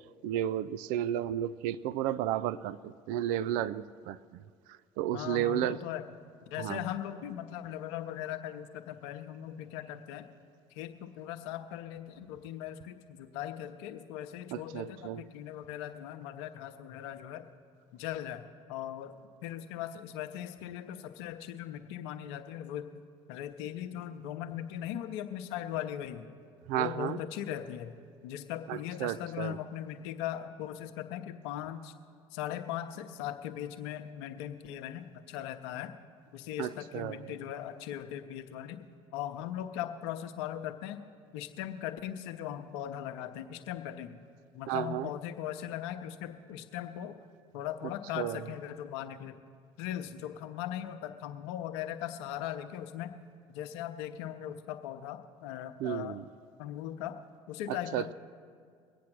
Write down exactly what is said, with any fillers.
जो जिससे मतलब हम लोग खेत को पूरा बराबर कर देते हैं, लेवलर जिसको कहते हैं। तो उस हाँ हाँ वो लेवलर। तो है। जैसे हाँ हम लोग भी मतलब लेवलर वगैरह का यूज करते हैं। पहले हम लोग भी क्या करते हैं, खेत को पूरा साफ कर लेते हैं, दो तीन बार उसकी जुताई करके उसको ऐसे ही छोड़ अच्छा देते हैं अच्छा। ताकि कीड़े वगैरह जो है मर जाए, घास वगैरह जो है जल जाए। और फिर उसके बाद से इस वैसे इसके लिए तो सबसे अच्छी जो मिट्टी मानी जाती है, रो- रेतीली जो दोमट मिट्टी नहीं होती अपने साइड वाली, वही हाँ वो हाँ। बहुत अच्छी रहती है। जिसका पीएच अच्छा स्तर जो अच्छा। है हम अपने मिट्टी का कोशिश करते हैं कि पाँच साढ़े पाँच से सात के बीच में मेंटेन किए रहें, अच्छा रहता है। उसी स्तर की अच्छा मिट्टी जो है अच्छी होती है पीएच वाली। और हम लोग क्या प्रोसेस फॉलो करते हैं, स्टेम कटिंग से जो हम पौधा लगाते हैं, स्टेम कटिंग हाँ मतलब हम हाँ। पौधे को ऐसे लगाएं कि उसके स्टेम को थोड़ा थोड़ा अच्छा काट सकें अगर जो बाहर निकले। ड्रिल्स जो खम्भा नहीं होता, खम्भों वगैरह का सहारा लेके उसमें, जैसे आप देखे होंगे उसका पौधा अ, हम्म। अ, अंगूर का, उसी टाइप अच्छा का